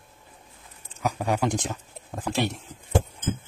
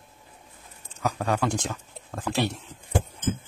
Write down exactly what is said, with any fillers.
好，把它放进去啊，把它放正一点。